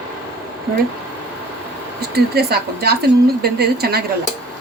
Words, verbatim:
ನೋಡಿ ಇಷ್ಟು ಇದ್ರೆ ಸಾಕು, ಜಾಸ್ತಿ ನುಣ್ಣಗೆ ಬೆಂದರೆ ಇದು ಚೆನ್ನಾಗಿರಲ್ಲ.